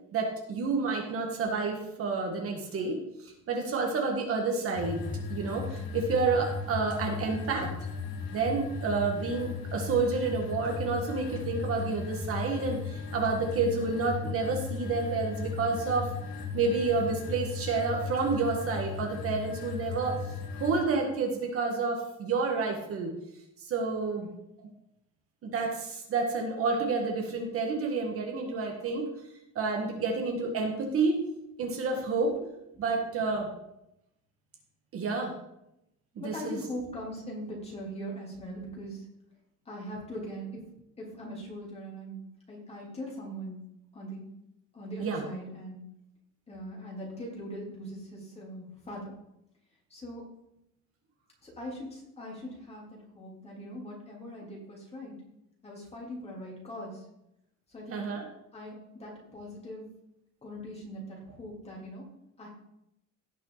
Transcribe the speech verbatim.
that you might not survive uh, the next day, but it's also about the other side. You know, if you're uh, an empath, then uh, being a soldier in a war can also make you think about the other side and about the kids who will not never see their parents because of maybe a misplaced share from your side, or the parents who never hold their kids because of your rifle. So that's that's an altogether different territory I'm getting into. I think uh, I'm getting into empathy instead of hope. But uh, yeah, But this I think is hope comes in picture here as well, because I have to again, if if I'm a soldier and I'm I, I kill someone on the on the other yeah, side, and uh, and that kid lo- loses his uh, father. So so I should s- I should have that hope that, you know, whatever I did was right. I was fighting for a right cause. So I think uh-huh. I that positive connotation, that that hope that, you know, I